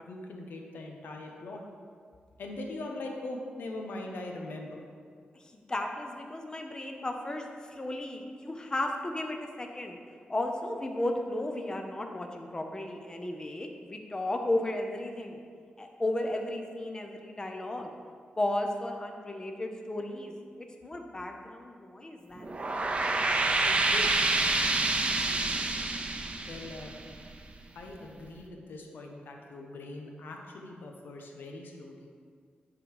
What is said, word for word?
you can get the entire plot. And then you are like, oh, never mind, I remember. That is because my brain buffers slowly. You have to give it a second. Also, we both know we are not watching properly anyway. We talk over everything, eh, over every scene, every dialogue. Pause for unrelated stories. It's more background noise than actual conversation. Well, uh, I agree with this point that your brain actually buffers very slowly.